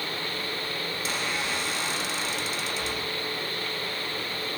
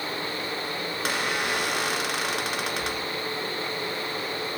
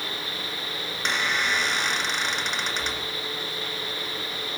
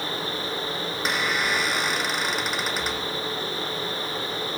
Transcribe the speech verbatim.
(no speech)